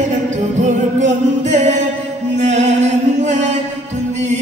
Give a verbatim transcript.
내가 또 볼 건데 나는 왜 또 네